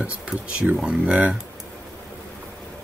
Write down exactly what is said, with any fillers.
Let's put you on there.